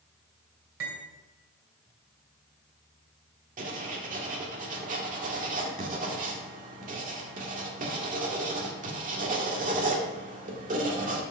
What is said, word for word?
(no speech)